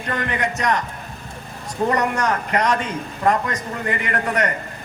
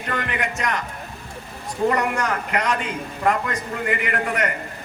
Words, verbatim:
ഏറ്റവും മികച്ച സ്കൂൾ എന്ന ഖ്യാതി പ്രാപ്പർ സ്കൂൾ നേടിയെടുത്തത്